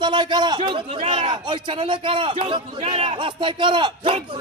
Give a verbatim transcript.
তলায় কারা ওই চ্যানেলে কারা রাস্তায় কারা